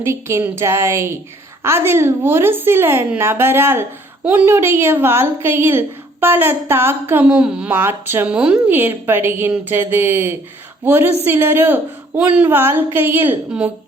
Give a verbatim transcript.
சந்திக்கின்றாய். அதில் ஒரு சில நபரால் உன்னுடைய வாழ்க்கையில் பல தாக்கமும் மாற்றமும் ஏற்படுகின்றது. ஒரு சிலரோ உன் வாழ்க்கையில் முக்கிய